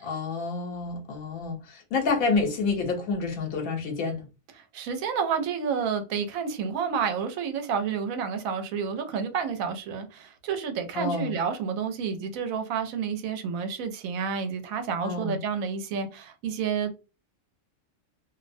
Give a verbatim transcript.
哦哦，那大概每次你给它控制成多长时间呢？时间的话，这个得看情况吧，有的时候一个小时，有的时候两个小时，有的时候可能就半个小时，就是得看去哦。聊什么东西，以及这周发生了一些什么事情啊，以及他想要说的哦。这样的一些一些